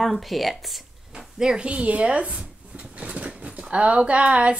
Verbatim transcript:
armpits. There he is. Oh, guys.